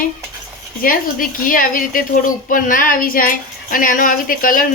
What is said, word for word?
જ્યાં સુધી ઘી આવી રીતે થોડું ઉપર ના આવી જાય અને આનો આવી રીતે કલર